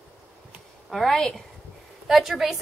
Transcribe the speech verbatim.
All right, that's your basic